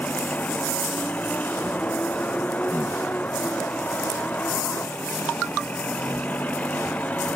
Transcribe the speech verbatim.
(no speech)